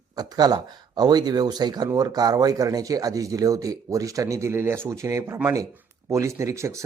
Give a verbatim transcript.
पथकाला अवैध व्यावसायिकांवर कारवाई करण्याचे आदेश दिले होते. वरिष्ठांनी दिलेल्या सूचनेप्रमाणे पोलीस निरीक्षक